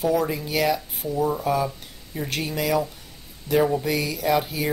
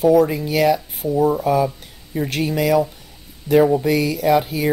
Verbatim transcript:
forwarding yet for uh, your Gmail. There will be out here